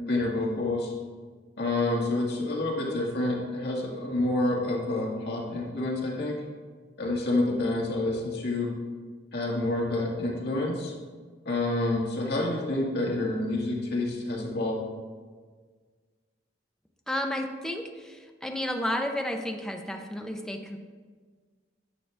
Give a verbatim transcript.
cleaner vocals. Um, so it's a little bit different. It has a more of a pop influence, I think. At least some of the bands I listen to have more of that influence. Um, so how do you think that your music taste has evolved? Um, I think I mean, a lot of it, I think, has definitely stayed